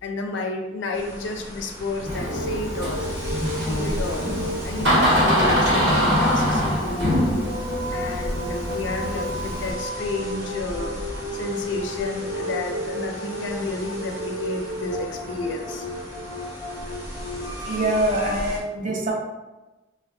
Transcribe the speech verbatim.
and the mi- night just whispers that same word every year, and nobody actually notices it. And we are left with that strange uh, sensation that nothing can really replicate this experience. Yeah, and this